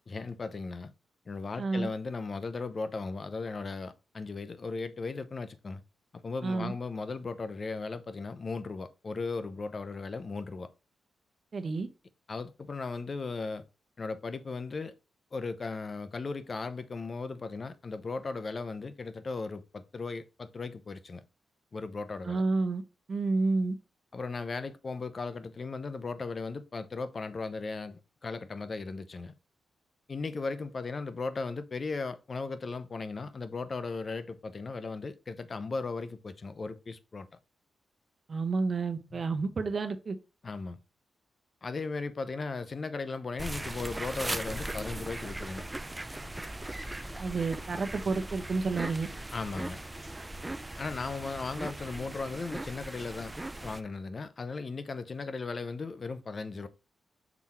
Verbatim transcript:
ஏன்னு பார்த்தீங்கன்னா, என்னோட வாழ்க்கையில ஆ. வந்து நான் முதல் தடவ புரோட்டா வாங்கும்போது, அதாவது என்னோட அஞ்சு வயது, ஒரு எட்டு வயது இருக்குன்னு வச்சுக்கோங்க. அப்பம்போது ஆ. வாங்கும்போது முதல் புரோட்டாவோட ரே விலை பார்த்தீங்கன்னா, மூன்று ரூபா. ஒரே ஒரு புரோட்டாவோட விலை மூன்று ரூபா. சரி. அதுக்கப்புறம் நான் வந்து என்னோட படிப்பு வந்து ஒரு க கல்லூரிக்கு ஆரம்பிக்கும்போது பார்த்தீங்கன்னா, அந்த புரோட்டாவோட விலை வந்து கிட்டத்தட்ட ஒரு ரூ. பத்து ரூபா ரூ. 10க்கு போயிருச்சுங்க. ஒரு புரோட்டாவோட ஆ. விலை. ம், ம். அப்புறம் நான் வேலைக்கு போம்போது காலகட்டத்திலயும் வந்து அந்த புரோட்டா விலை வந்து ரூ. பத்து ரூபா, ரூ. பன்னிரண்டு அந்த ரே காலகட்டமா தான் இருந்துச்சுங்க. இன்னைக்கு வரைக்கும் பார்த்தீங்கன்னா, அந்த புரோட்டா வந்து பெரிய உணவகத்துலலாம் போனீங்கன்னா, அந்த புரோட்டாவோட ரேட் பார்த்தீங்கன்னா, விலை வந்து கிட்டத்தட்ட ரூ. ஐம்பது வரைக்கும் போச்சுங்க. ஒரு பீஸ் புரோட்டா. ஆமாங்க. இப்ப அப்படிதான் இருக்கு. ஆமா. அதே மாரி பார்த்தீங்கன்னா, சின்ன கடைக்குலாம் போனீங்கன்னா, இன்னைக்கு ஒரு புரோட்டாவோட விலை வந்து ரூ. பதினைந்து விக்குதுங்க. அது தரத்த பொறுத்து இருக்குன்னு சொல்ல வர்றீங்க. ஆமாங்க. ஆனா நான் வா வாங்க ஆரம்பிச்ச அந்த ரூ. மூன்று இந்த சின்ன கடையில தான் வாங்குனதுங்க. அதனால இன்னைக்கு அந்த சின்ன கடையில விலை வந்து வெறும் ரூ. பதினைந்து.